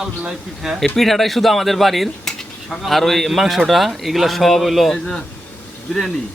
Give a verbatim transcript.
এই পিঠাটাই শুধু আমাদের বাড়ির, আর ওই মাংসটা এগুলো সব হলো বিরিয়ানি।